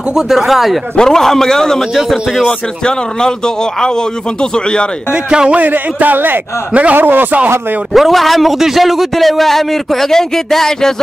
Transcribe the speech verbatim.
kugu dirqaaya war waxa magaalada Manchester tagay waa Cristiano Ronaldo oo caawa Juventus u ciyaaray ninkan weyn inta leeg naga hor wada soo hadlay war waxa Muqdisho lagu dilay waa amiir ku xigeenkii Daesh